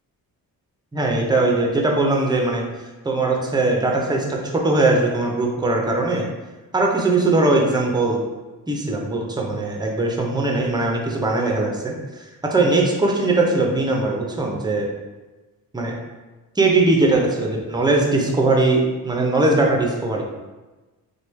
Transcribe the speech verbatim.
হ্যাঁ, এটা ওই যে যেটা বললাম যে মানে তোমার হচ্ছে ডাটা সাইজটা ছোট হয়ে আসবে তোমার গ্রুপ করার কারণে। আরো কিছু কিছু ধরো এক্সাম্পল দিয়েছিলাম বুঝছো, মানে একবারে সব মনে নেই, মানে অনেক কিছু বানায় লেখা লাগছে। আচ্ছা, ওই নেক্সট কোশ্চেন যেটা ছিল বি নাম্বার বুঝছো, যে মানে কেডিডি যেটা ছিল, নলেজ ডিসকভারি, মানে নলেজ ডাটা ডিসকভারি,